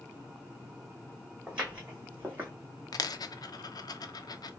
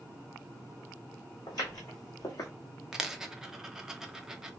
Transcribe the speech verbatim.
(no speech)